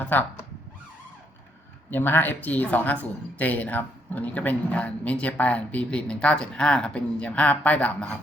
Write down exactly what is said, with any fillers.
ครับYamaha เอฟ จี สองห้าศูนย์ เจ นะครับตัวนี้ก็เป็นงาน Made in Japan ปีผลิตหนึ่งเก้าเจ็ดห้าครับเป็น Yamaha ป้ายดำนะครับ